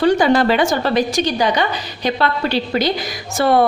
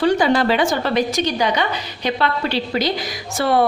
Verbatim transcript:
Full ತಣ್ಣ ಬೇಡ, ಸ್ವಲ್ಪ ಬೆಚ್ಚಗಿದ್ದಾಗ ಹೆಪ್ಪಾಕ್ಬಿಟ್ಟು ಇಟ್ಬಿಡಿ. So